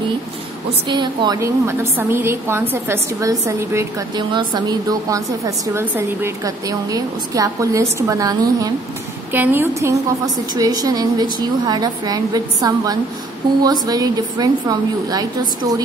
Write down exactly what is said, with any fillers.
उसके अकॉर्डिंग मतलब समीर एक कौन से फेस्टिवल सेलिब्रेट करते होंगे और समीर दो कौन से फेस्टिवल सेलिब्रेट करते होंगे, उसकी आपको लिस्ट बनानी है। Can you think of a situation in which you had a friend with someone who was very different from you? Write a story